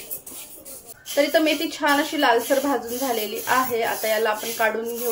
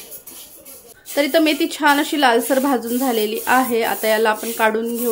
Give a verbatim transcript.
तर इथं मेथी छान अशी लालसर भाजून झालेली आहे. आता याला आपण काढून घेऊ.